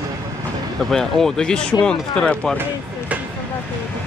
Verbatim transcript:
О, таки еще вон вторая партия.